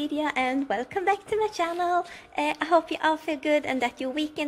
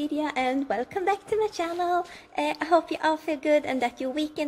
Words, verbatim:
And welcome back to my channel. uh, I hope you all feel good and that your weekend